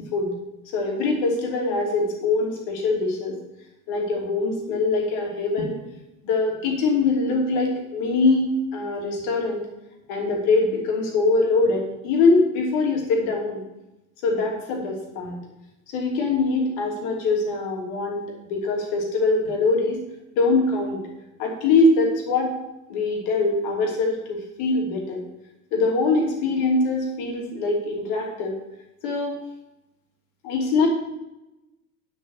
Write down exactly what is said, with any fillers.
food. So every festival has its own special dishes. Like your home smell like a heaven. The kitchen will look like mini uh, restaurant, and the plate becomes overloaded even before you sit down. So that's the best part. So you can eat as much as you uh, want because festival calories don't count. At least that's what we tell ourselves to feel better. So the whole experiences feels like interactive. So it's not